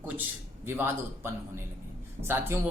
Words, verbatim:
कुछ विवाद उत्पन्न होने लगे। साथियों